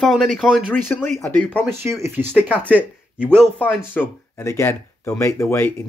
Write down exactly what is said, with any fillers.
found any coins recently, I do promise you, if you stick at it, you will find some. And again, they'll make their way in